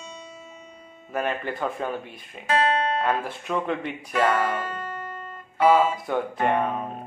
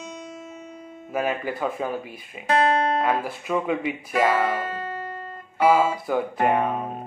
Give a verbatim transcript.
Then I play third string on the B string, and the stroke will be down, up, so down,